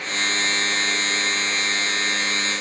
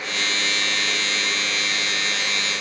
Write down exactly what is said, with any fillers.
(no speech)